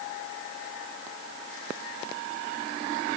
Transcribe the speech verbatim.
(no speech)